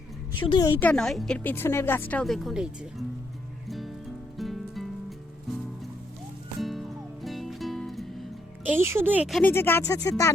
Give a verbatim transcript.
শুধু এইটা নয়, এর পেছনের গাছটাও দেখুন, এই যে এই শুধু এখানে যে গাছ আছে তা